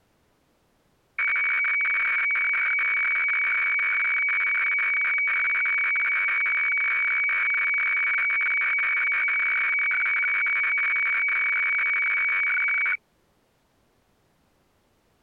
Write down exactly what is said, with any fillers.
(no speech)